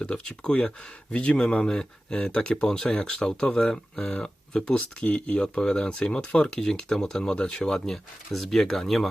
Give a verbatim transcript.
dowcipkuję. Widzimy, mamy takie połączenia kształtowe, wypustki i odpowiadające im otworki. Dzięki temu ten model się ładnie zbiega. Nie ma